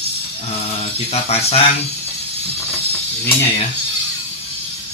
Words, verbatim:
uh, kita pasang ininya ya,